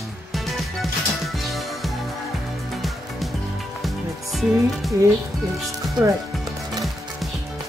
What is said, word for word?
Let's see if it's correct.